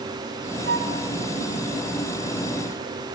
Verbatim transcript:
(no speech)